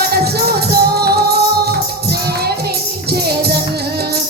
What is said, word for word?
మనసుతో ప్రేమించేదన్